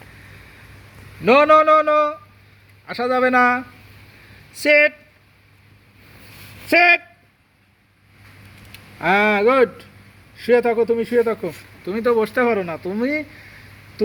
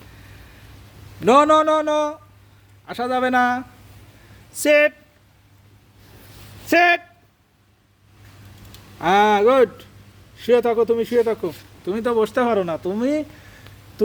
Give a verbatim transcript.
No no no no আসা যাবে না। সেট সেট হ্যাঁ গুড। শুয়ে থাকো, তুমি শুয়ে থাকো। তুমি তো বসতে পারো না। তুমি